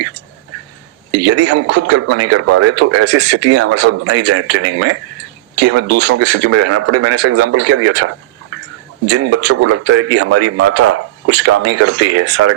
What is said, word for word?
यदि हम खुद कल्पना नहीं कर पा रहे तो ऐसी स्थितियां हमारे साथ बनाई जाए ट्रेनिंग में कि हमें दूसरों की स्थिति में रहना पड़े। मैंने इसका एग्जांपल क्या दिया था, जिन बच्चों को लगता है कि हमारी माता कुछ काम नहीं करती है, सारा